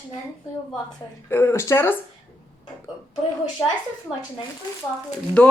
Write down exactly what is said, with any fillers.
Смачненькою вафлею. Ще раз? Пригощайся смачненькою вафлею.